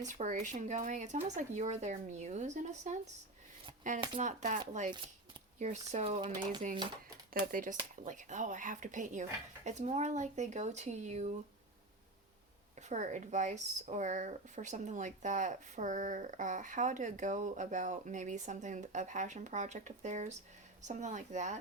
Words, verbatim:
inspiration going. It's almost like you're their muse in a sense. And it's not that, like, you're so amazing that they just, like, oh, I have to paint you. It's more like they go to you for advice or for something like that, for uh, how to go about maybe something, a passion project of theirs, something like that.